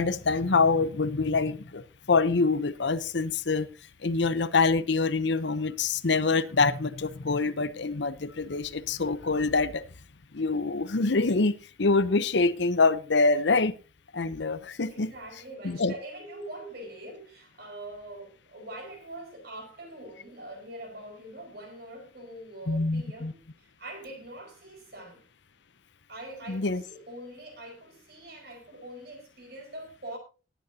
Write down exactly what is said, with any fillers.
understand how it would be like for you, because since uh, in your locality or in your home it's never that much of cold, but in Madhya Pradesh it's so cold that you really you would be shaking out there, right? And uh, Exactly, Vanshika. Even you won't believe, uh, while it was afternoon, uh, near about, you know, one or two uh, p m, I did not see sun. I I could see yes, only I could see and I could only experience the fog